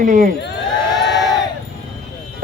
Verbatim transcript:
নিয়ে